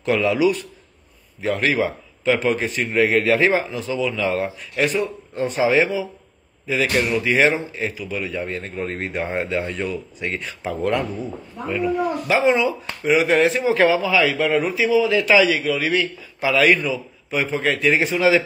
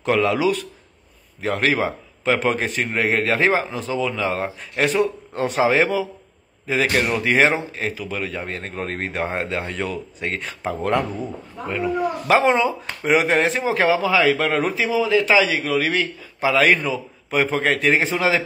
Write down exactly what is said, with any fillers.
con la luz de arriba. Pues porque sin el de arriba no somos nada. Eso lo sabemos desde que nos dijeron esto, pero ya viene Gloribit, deja, deja yo seguir. Pagó la luz. Vámonos. Bueno, vámonos, pero te decimos que vamos a ir. Bueno, el último detalle, Gloribit, para irnos, pues porque tiene que ser una